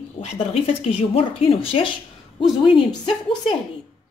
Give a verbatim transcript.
واحد الرغيفات كيجيو مرقين وهشاش وزوينين بزاف وساهلين.